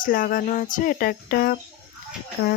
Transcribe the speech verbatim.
লাগানো আছে। এটা একটা